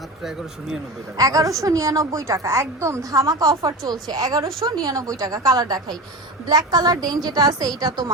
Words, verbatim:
মাত্র এগারোশো নিরানব্বই টাকা। এগারোশো নিরানব্বই টাকা একদম ধামাকা অফার চলছে। এগারোশো নিরানব্বই টাকা। কালার দেখাই, ব্ল্যাক কালার দেন যেটা আছে এইটা তো